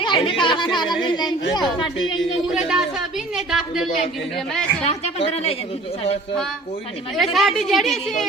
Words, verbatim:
ਇਹਨੇ ਅਠਾਰਾਂ ਅਠਾਰਾਂ ਦਿਨ ਲੈਂਦੀ ਆ ਸਾਡੀ ਪੂਰੇ ਦਸ ਵੀ ਨੇ ਦਸ ਦਿਨ ਲੈਂਦੀ ਹੁੰਦੀ ਆ ਮੈਂ ਦਸ ਜਾਂ ਪੰਦਰਾਂ ਲੈ ਜਾਂਦੀ ਸਾਡੀ ਹਾਂ ਸਾਡੀ ਜਿਹੜੀ ਅਸੀਂ